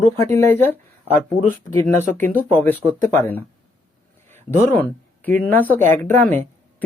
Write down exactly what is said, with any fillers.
পুরো ফার্টিলাইজার আর পুরো কীটনাশক কিন্তু প্রবেশ করতে পারে না। ধরুন কীটনাশক এক ড্রামে